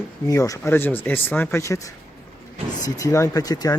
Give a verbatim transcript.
Mior. Aracımız S-Line paket. C T Line paket yani